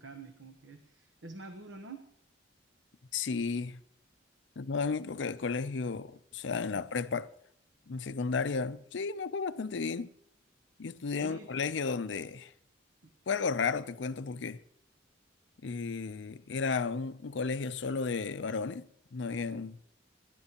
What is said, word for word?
carne, como que es, es más duro, ¿no? Sí, no, a mí porque el colegio, o sea, en la prepa, en secundaria, sí, me fue bastante bien. Yo estudié en un Sí, colegio donde fue algo raro, te cuento, porque eh, era un, un colegio solo de varones, no había